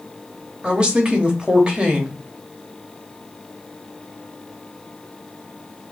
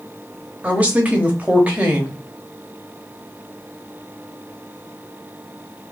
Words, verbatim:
I was thinking of poor Cain.